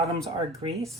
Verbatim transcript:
bottoms are grace.